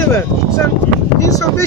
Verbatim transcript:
Sen insan beş